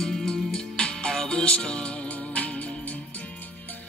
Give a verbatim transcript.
of a stone.